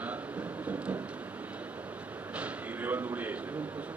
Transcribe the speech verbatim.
ఈ రేవంత్ కూడా చేసిన